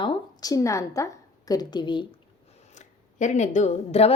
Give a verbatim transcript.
ನಾವು ಚಿನ್ನ ಅಂತ ಕರಿತೀವಿ. ಎರಡನೇದು ದ್ರವ